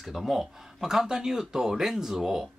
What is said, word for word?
けども、まあ、簡単に言うとレンズを